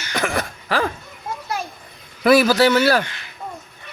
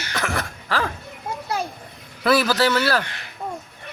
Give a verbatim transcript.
Ha? Patay. Nang ipatay man nila? Oo.